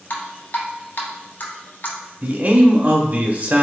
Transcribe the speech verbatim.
The aim of the assassin